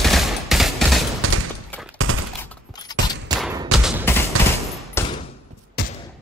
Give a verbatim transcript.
(no speech)